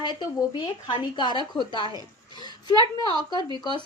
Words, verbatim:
है तो वो भी एक हानिकारक होता है। फ्लड में ऑकर बिकॉज